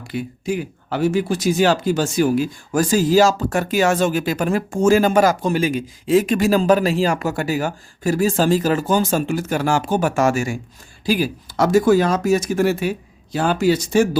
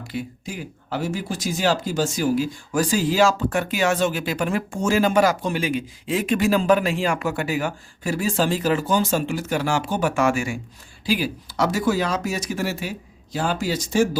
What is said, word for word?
आपके, ठीक है। अभी भी कुछ चीज़ें आपकी बसी होंगी, वैसे ये आप करके आ जाओगे पेपर में, पूरे नंबर आपको मिलेंगे, एक भी नंबर नहीं आपका कटेगा। फिर भी समीकरण को हम संतुलित करना आपको बता दे रहे हैं, ठीक है। अब देखो यहाँ पी एच कितने थे, यहाँ पी एच थे